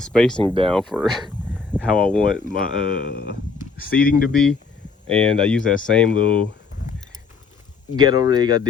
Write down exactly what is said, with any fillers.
spacing down for how I want my uh, seating to be. And I use that same little ghetto rig I did